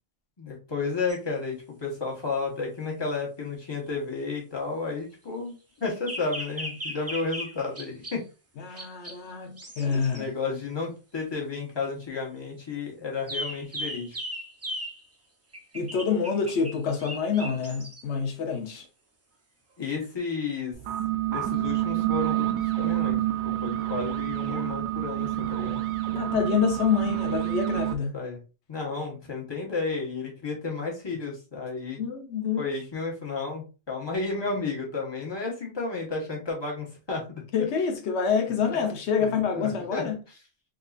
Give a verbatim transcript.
É, pois é, cara, aí, tipo, o pessoal falava até que naquela época não tinha T V e tal, aí, tipo, você sabe, né? Já viu o resultado aí. Esse Caraca! negócio de não ter T V em casa antigamente era realmente verídico. E todo mundo, tipo, com a sua mãe não, né? Mães diferentes. Esses, esses últimos foram todos com a minha mãe. Tipo, foi quase um irmão por ano, assim, tá ligado? Ah, tadinha da sua mãe, né? Da Via grávida. Aí, não, você não tem ideia. E ele queria ter mais filhos. Aí Meu foi aí Deus. que minha mãe falou, não, calma aí, meu amigo, também não é assim também, tá achando que tá bagunçado. Que que é isso? Que vai é que zona é essa? Chega, faz bagunça, vai embora?